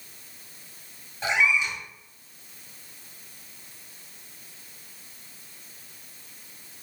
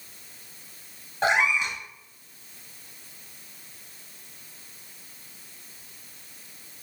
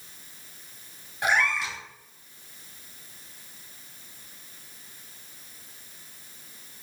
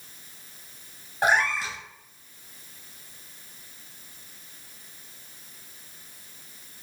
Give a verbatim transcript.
(no speech)